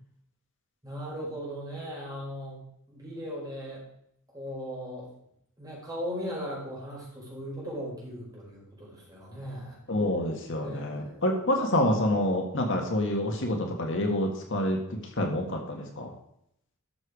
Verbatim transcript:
なるほどね。あの、ビデオで、こう、ね、顔を見ながらこう話すとそういうことが起きるということですよね。そうですよね。あれ、マサさんはその、なんかそういうお仕事とかで英語を使われる機会も多かったんですか？